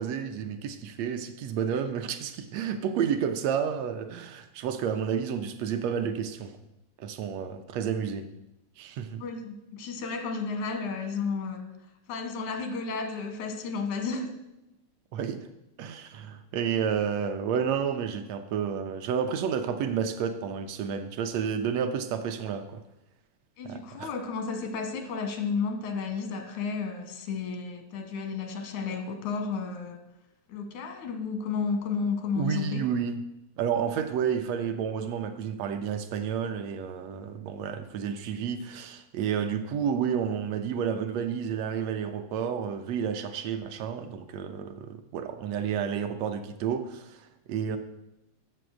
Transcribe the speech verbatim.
Il disait, mais qu'est-ce qu'il fait? C'est qui ce bonhomme? Qu'est-ce qu'il- Pourquoi il est comme ça? Euh, Je pense qu'à mon avis, ils ont dû se poser pas mal de questions, quoi. De façon euh, très amusée. Oui. Puis c'est vrai qu'en général, euh, ils ont, euh, enfin, ils ont la rigolade facile, on va dire. Oui. Et euh, ouais, non, non, mais j'étais un peu. Euh, j'avais l'impression d'être un peu une mascotte pendant une semaine. Tu vois, ça donnait un peu cette impression-là, quoi. Et du coup, euh, comment ça s'est passé pour l'acheminement de ta valise après? Euh, c'est, t'as dû aller la chercher à l'aéroport euh, local ou comment, comment, comment ils ont Oui, fait? oui. Alors en fait, ouais, il fallait. Bon, heureusement, ma cousine parlait bien espagnol et euh, bon, voilà, elle faisait le suivi. Et euh, du coup, oui, on, on m'a dit, voilà, votre valise, elle arrive à l'aéroport, euh, veuillez la chercher, machin. Donc euh, voilà, on est allé à l'aéroport de Quito. Et